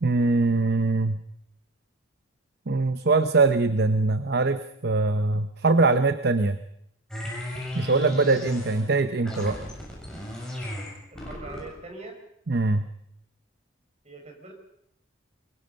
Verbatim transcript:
مم، مم، سؤال سهل جدا. عارف آه، الحرب العالمية التانية، مش هقول لك بدأت امتى، انتهت امتى بقى؟ الحرب العالمية الثانية مم. هي كانت بدأ